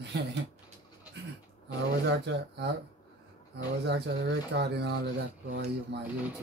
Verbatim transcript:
I was actually I, I was actually recording all of that for my YouTube.